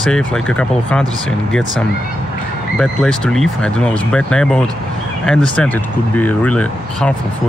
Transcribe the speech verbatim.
save like a couple of hundreds and get some bad place to live. I don't know, it's bad neighborhood. I understand it could be really harmful for